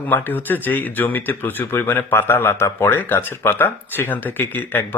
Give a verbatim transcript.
মাটি হচ্ছে যেই জমিতে প্রচুর পরিমাণে পাতা লাতা পড়ে, গাছের পাতা, সেখান থেকে কি এক